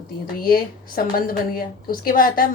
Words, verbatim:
होती हैं। तो ये संबंध बन गया। उसके बाद आता है